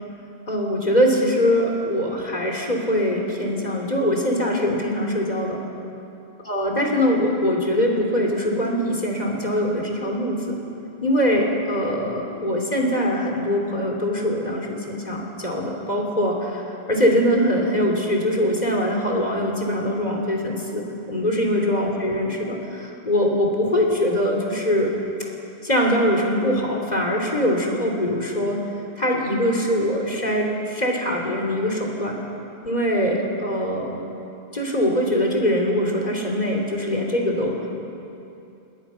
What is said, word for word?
呃，我觉得其实我还是会偏向就是我线下是有线上社交的。呃，但是呢，我我绝对不会就是关闭线上交友的这条路子。因为，呃，我现在很多朋友都是我当时线下交的，包括而且真的很很有趣，就是我现在玩得好的网友基本上都是网飞粉丝，我们都是因为追网飞认识的。我我不会觉得就是线上交友有什么不好，反而是有时候比如说，它一个是我筛筛查别人的一个手段。因为，呃，就是我会觉得这个人如果说他审美就是连这个都